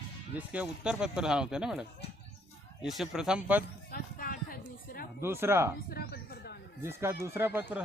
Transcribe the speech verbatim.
जिसके उत्तर पद प्रधान होते हैं ना मैडम, इससे प्रथम पद दूसरा दूसरा जिसका दूसरा पद प्रधान